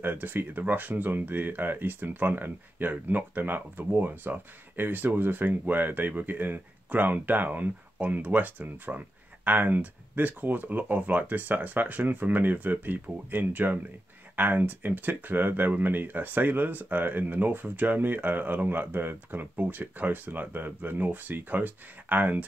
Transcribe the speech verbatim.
uh, defeated the Russians on the uh, Eastern Front and, you know, knocked them out of the war and stuff, it still was a thing where they were getting ground down on the Western Front. And this caused a lot of like dissatisfaction for many of the people in Germany. And in particular, there were many uh, sailors uh, in the north of Germany, uh, along like the kind of Baltic coast and like the, the North Sea coast. And